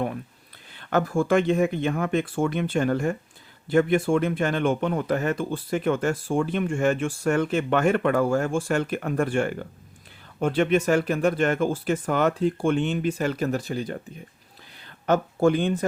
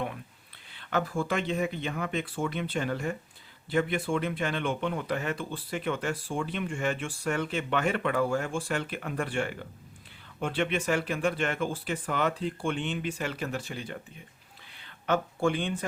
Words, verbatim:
Zone. अब होता यह है कि यहाँ पे एक सोडियम चैनल है। जब ये सोडियम चैनल ओपन होता है तो उससे क्या होता है, सोडियम जो है जो सेल के बाहर पड़ा हुआ है वो सेल के अंदर जाएगा, और जब ये सेल के अंदर जाएगा उसके साथ ही कोलिन भी सेल के अंदर चली जाती है। अब कोलिन